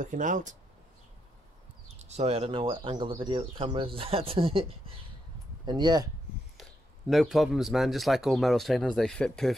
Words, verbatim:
Working out. Sorry, I don't know what angle the video camera is at. And yeah, no problems, man. Just like all Merrell's trainers, they fit perfectly.